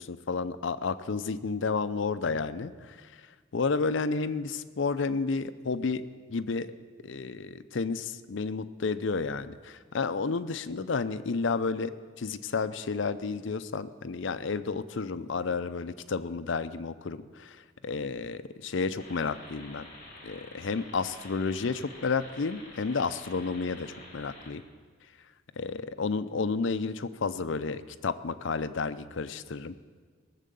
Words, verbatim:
falan. A- aklın zihnin devamlı orada yani. Bu ara böyle hani hem bir spor hem bir hobi gibi e, tenis beni mutlu ediyor yani. Ha, onun dışında da hani illa böyle fiziksel bir şeyler değil diyorsan hani yani evde otururum ara ara böyle kitabımı dergimi okurum. E, şeye çok meraklıyım ben. E, hem astrolojiye çok meraklıyım hem de astronomiye de çok meraklıyım. E, onun onunla ilgili çok fazla böyle kitap, makale, dergi karıştırırım.